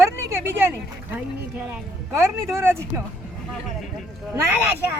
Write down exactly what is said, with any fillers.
ઘરની કે બીજાની? ઘરની ધોરાજીનો. મારા છે